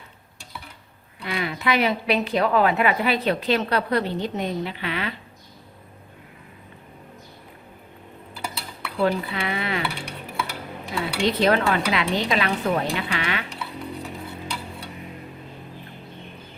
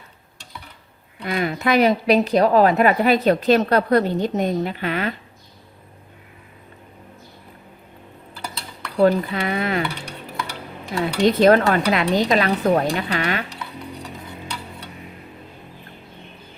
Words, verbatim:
อ่าถ้ายังเป็นเขียวอ่อนถ้าเราจะให้เขียวเข้มก็เพิ่มอีกนิดนึงนะคะคนค่ะอ่าสีเขียวอ่อนๆขนาดนี้กำลังสวยนะคะ